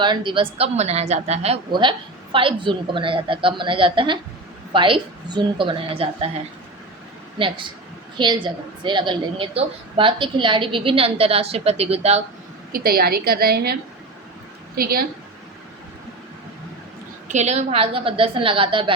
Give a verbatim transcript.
वर्ण दिवस कब मनाया जाता है, वो है फाइव जून को मनाया जाता है। कब मनाया जाता है? फाइव जून को मनाया जाता है। नेक्स्ट, खेल जगत से अगर लेंगे तो भारत के खिलाड़ी विभिन्न अंतर्राष्ट्रीय प्रतियोगिता की तैयारी कर रहे हैं। ठीक है, खेलों में भारत का प्रदर्शन लगातार